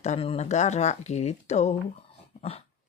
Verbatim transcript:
tanong negara gitu.